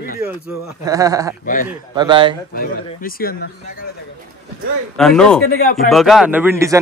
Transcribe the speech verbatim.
Bye bye. Miss you. बघा नवीन design